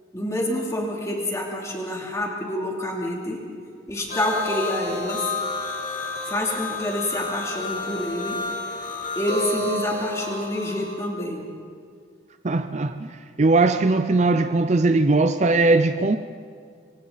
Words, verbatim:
Do mesma forma que ele se apaixona rápido, loucamente, stalkeia elas, faz com que elas se apaixonem por ele, ele se desapaixona de jeito também. Eu acho que no final de contas ele gosta é de